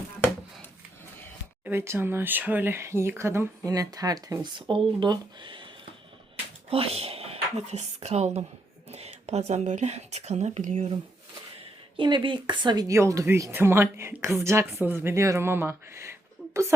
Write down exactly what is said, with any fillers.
Evet canlar, şöyle yıkadım. Yine tertemiz oldu. Ay, nefes kaldım. Bazen böyle tıkanabiliyorum. Yine bir kısa video oldu büyük ihtimal. Kızacaksınız biliyorum ama bu